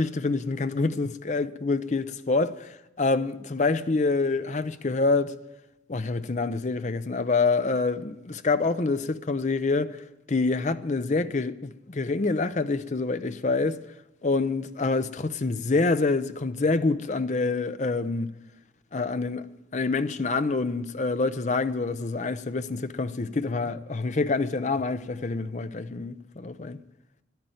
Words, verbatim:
finde ich ein ganz gutes, äh, gut gewähltes Wort. Ähm, zum Beispiel habe ich gehört, boah, ich habe jetzt den Namen der Serie vergessen, aber äh, es gab auch eine Sitcom-Serie, die hat eine sehr ger- geringe Lacherdichte, soweit ich weiß, und aber ist trotzdem sehr, sehr, kommt sehr gut an der ähm, äh, an den an den Menschen an und äh, Leute sagen so, das ist eines der besten Sitcoms, die es gibt, aber oh, mir fällt gar nicht der Name ein, vielleicht fällt er mir nochmal gleich im Verlauf ein.